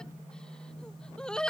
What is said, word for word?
(no speech)